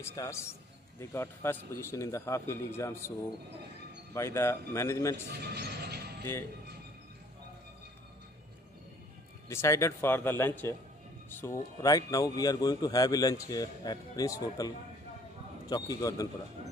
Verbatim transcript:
Stars, they got first position in the half yearly exam. So by the management, they decided for the lunch. So right now we are going to have a lunch at Prince Hotel, Chowki Gordonpura.